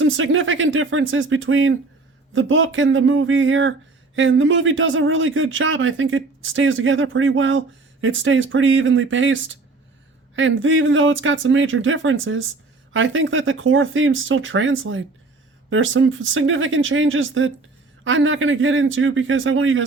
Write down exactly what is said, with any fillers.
some significant differences between the book and the movie here, and the movie does a really good job. I think it stays together pretty well. It stays pretty evenly paced, and even though it's got some major differences, I think that the core themes still translate. There's some significant changes that I'm not going to get into because I want you guys